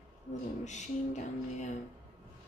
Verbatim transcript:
little machine down there.